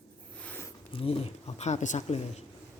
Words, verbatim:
นี่เอาผ้าไปซักเลย